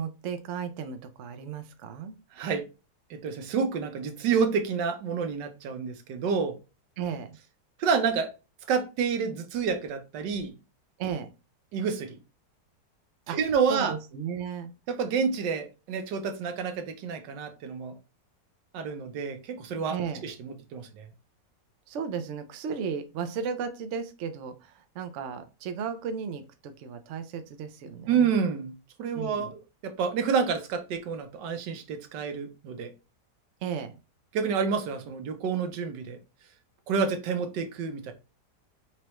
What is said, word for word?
持っていくアイテムとかありますか？はい。えっとですね、すごくなんか実用的なものになっちゃうんですけど、ええ、普段なんか使っている頭痛薬だったり、ええ。胃薬っていうあ、のは、そうですね。やっぱ現地でね、調達なかなかできないかなっていうのもあるので、結構それは意識ええ。して持って行ってますね。そうですね、薬忘れがちですけど、なんか違う国に行くときは大切ですようね。ん、それはうん。やっぱね、普段から使っていくものだと安心して使えるので、ええ。逆にあります？その旅行の準備で、これは絶対持っていくみたい。